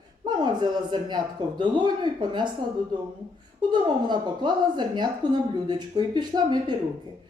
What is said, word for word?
Мама взяла зернятко в долоню і понесла додому. Удома вона поклала зернятко на блюдечко і пішла мити руки.